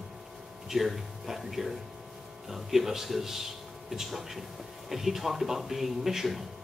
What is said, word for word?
Jerry, Pastor Jerry, uh, give us his instruction. And he talked about being missional.